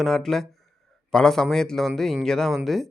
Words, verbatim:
நாட்டில் பல சமயத்தில் வந்து இங்கே தான் வந்து